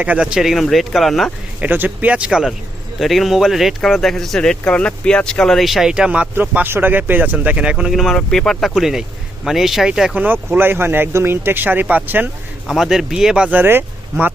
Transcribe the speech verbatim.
দেখা যাচ্ছে এটা কিন্তু রেড কালার না, এটা হচ্ছে পেঁয়াজ কালার। তো এটা কিন্তু মোবাইলে রেড কালার দেখা যাচ্ছে, রেড কালার না পেঁয়াজ কালার। এই শাড়িটা মাত্র পাঁচশো টাকায় পেয়ে যাচ্ছেন। দেখেন এখনও কিন্তু আমরা পেপারটা খুলি নাই, মানে এই শাড়িটা এখনও খোলাই হয় না, একদম ইনটেক শাড়ি পাচ্ছেন আমাদের বিয়ে বাজারে।